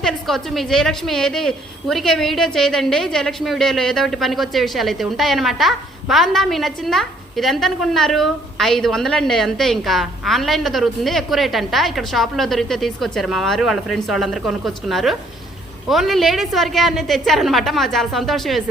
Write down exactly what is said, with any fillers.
తెలుసుకోవచ్చు. మీ జయలక్ష్మి ఏది ఊరికే వీడియో చేయదండి. జయలక్ష్మి వీడియోలో ఏదో ఒకటి పనికొచ్చే విషయాలు అయితే ఉంటాయన్నమాట. బాగుందా? మీకు నచ్చిందా? ఇది ఎంత అనుకుంటున్నారు? ఐదు వందలండి అంతే. ఇంకా ఆన్లైన్లో దొరుకుతుంది, ఎక్కువ రేట్ అంట. ఇక్కడ షాప్లో దొరికితే తీసుకొచ్చారు మా వారు, వాళ్ళ ఫ్రెండ్స్ వాళ్ళందరూ కొనుక్కొచ్చుకున్నారు. ఓన్లీ లేడీస్ వరకే అన్నీ తెచ్చారనమాట. మాకు చాలా సంతోషం వేసింది.